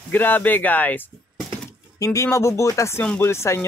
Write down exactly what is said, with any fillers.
Grabe guys, hindi mabubutas yung bulsa nyo